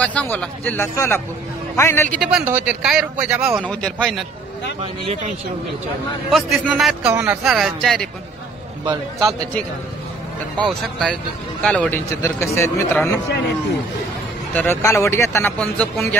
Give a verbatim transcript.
सांगोला जिल्हा सोलापूर. फायनल किती बंद होतील, काय रुपयाच्या भावानं होतील फायनल? एकाऐंशी रुपये. पस्तीस न नाहीत का होणार सारा चारी पण? बरं चालतं ठीक आहे. तर पाहू शकता कालवडींचे दर कसे आहेत मित्रांनो. तर कालवड घेताना पण जपून घ्या.